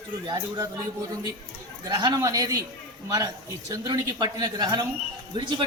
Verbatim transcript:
వ్యాధి కూడా తొలగిపోతుంది. గ్రహణం అనేది మన ఈ చంద్రునికి పట్టిన గ్రహణము విడిచిపెట్టి